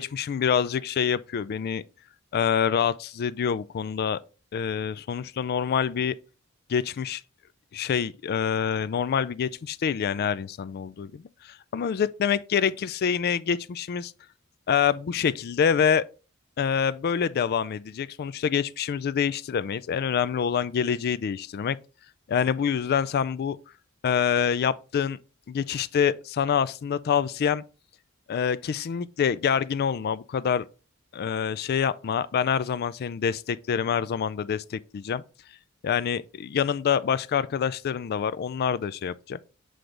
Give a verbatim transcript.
geçmişim birazcık şey yapıyor, beni e, rahatsız ediyor bu konuda. E, sonuçta normal bir geçmiş şey, e, normal bir geçmiş değil yani her insanın olduğu gibi. Ama özetlemek gerekirse yine geçmişimiz e, bu şekilde ve e, böyle devam edecek. Sonuçta geçmişimizi değiştiremeyiz. En önemli olan geleceği değiştirmek. Yani bu yüzden sen bu e, yaptığın geçişte sana aslında tavsiyem, ee, kesinlikle gergin olma, bu kadar e, şey yapma. Ben her zaman seni desteklerim, her zaman da destekleyeceğim. Yani yanında başka arkadaşların da var, onlar da şey yapacak.